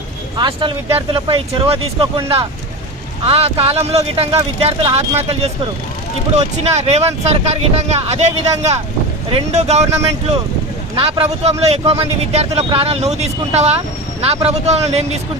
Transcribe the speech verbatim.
Hostel విద్యార్థులపై చొరవ తీసుకోకుండా ఆ కాలంలో గిటంగా విద్యార్థులు ఆత్మహత్యలు చేసుకున్నారు. ఇప్పుడు వచ్చిన రేవంత్ సర్కార్ గిటంగా అదే విధంగా రెండు గవర్నమెంట్లు నా ప్రభుత్వంలో ఎక్కువ మంది విద్యార్థుల ప్రాణాలు నువ్వు తీసుకుంటావా, నా ప్రభుత్వంలో నేను తీసుకుంటా